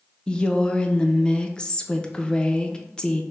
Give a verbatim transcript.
You're in the mix with Greg D.